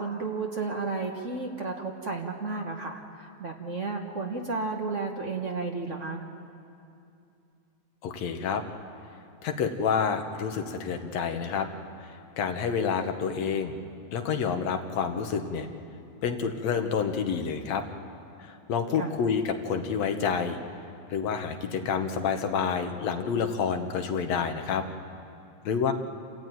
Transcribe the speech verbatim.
คุณดูเจออะไรที่กระทบใจมากๆอะค่ะแบบเนี้ยควรที่จะดูแลตัวเองยังไงดีเหรอคะโอเคครับ ถ้าเกิดว่ารู้สึกสะเทือนใจนะครับ การให้เวลากับตัวเองแล้วก็ยอมรับความรู้สึกเนี่ยเป็นจุดเริ่มต้นที่ดีเลยครับ ลองพูดคุค่ะยกับคนที่ไว้ใจหรือว่าหากิจกรรมสบายๆหลังดูละครก็ช่วยได้นะครับหรือว่า